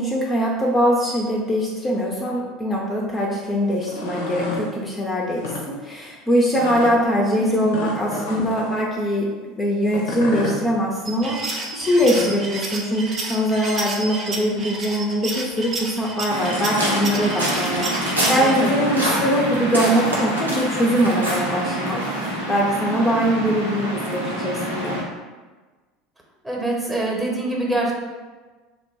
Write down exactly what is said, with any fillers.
Çünkü hayatta bazı şeyleri değiştiremiyorsan bir noktada tercihlerini değiştirmen gerekiyor ki bir şeyler değişsin. Bu işi hala tercihci olmak aslında belki yöneticini değiştiremezsin ama işini değiştirebilirsin. Çünkü sana zarar verdiği noktada yapabileceğin bir sürü fırsatlar var. Belki bunları bakmaya. Yani benim üstüne gibi görmek çok bir çözüm aramaya başlamak. Belki sana daha iyi gelebilir bu süreç içerisinde. Evet, dediğin gibi gerçekten